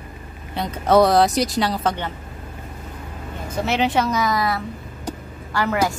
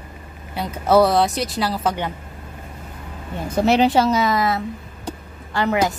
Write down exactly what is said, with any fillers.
Yung, o uh, switch ng fog lamp. Yan. So, mayroon siyang uh, armrest.